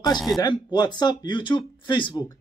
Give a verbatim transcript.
مابقاش كيدعم واتساب، يوتيوب، فيسبوك.